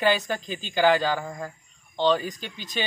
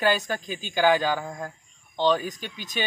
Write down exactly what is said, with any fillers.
Christ का खेती कराया जा रहा है और इसके पीछे